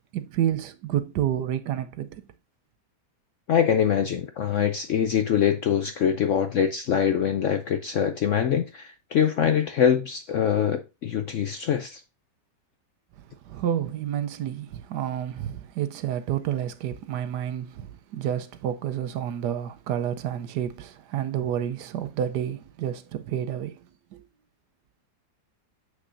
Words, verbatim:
It feels good to reconnect with it. I can imagine. Uh, it's easy to let those creative outlets slide when life gets uh, demanding. Do you find it helps uh, you de-stress? Oh, immensely. Um, it's a total escape. My mind just focuses on the colors and shapes, and the worries of the day just fade away.